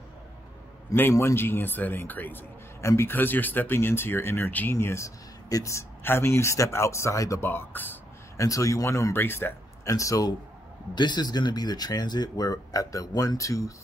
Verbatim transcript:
Name one genius that ain't crazy. And because you're stepping into your inner genius, it's having you step outside the box. And so you want to embrace that. And so this is going to be the transit where at the one, two,